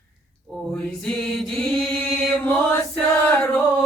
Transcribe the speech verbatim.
Ой, зійдімося,